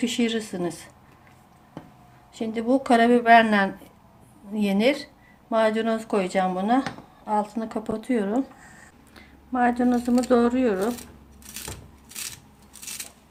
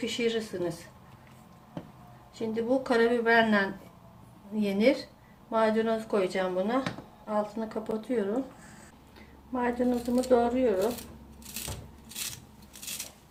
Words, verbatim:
pişirirsiniz. Şimdi bu karabiberle yenir. Maydanoz koyacağım buna. Altını kapatıyorum. Maydanozumu doğruyorum.